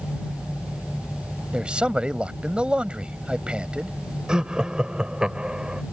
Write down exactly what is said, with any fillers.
There's somebody locked in the laundry, I panted.